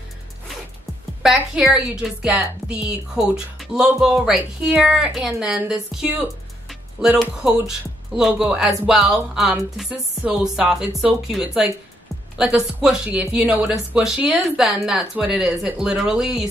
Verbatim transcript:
Back here, you just get the Coach logo right here, and then this cute little Coach logo as well. Um, this is so soft. It's so cute. It's like like a squishy. If you know what a squishy is, then that's what it is. It literally, you